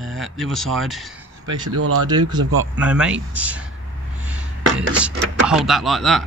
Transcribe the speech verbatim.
Uh, the other side, basically all I do, because I've got no mates, is hold that like that,